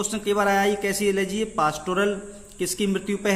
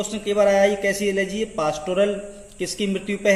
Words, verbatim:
Question कई बार आया, ये कैसी एलर्जी है? पास्टोरल किसकी मृत्यु पे